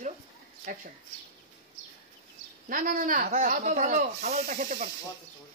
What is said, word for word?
Action. না না না না, তাও তো ভালো, হালালটা খেতে পারছো।